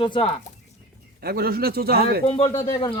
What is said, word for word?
চোচা একবার রসুনের চোচা হবে। কম্বলটা দেখেন